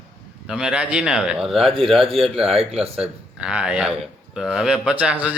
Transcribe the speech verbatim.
તમે રાજી ને હવે રાજી રાજી એટલે હાઈ ક્લાસ સાહેબ. હા યાર હવે પચાસ હજાર